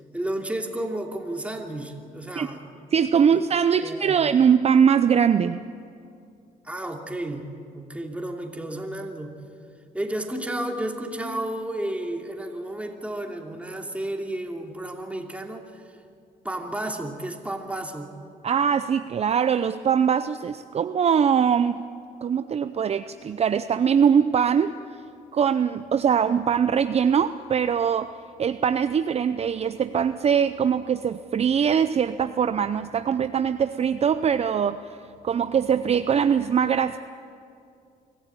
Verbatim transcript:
El lonche es como, como un sándwich, o sea, Sí, es como un sándwich, pero en un pan más grande. ah, ok, ok, pero me quedó sonando. Eh, yo he escuchado, yo he escuchado eh, en algún momento, en alguna serie o un programa mexicano, pambazo, ¿qué es pambazo? Ah, sí, claro, los pambazos es como, ¿cómo te lo podría explicar? Es también un pan con, o sea, un pan relleno, pero el pan es diferente y este pan se como que se fríe de cierta forma, no está completamente frito, pero como que se fríe con la misma grasa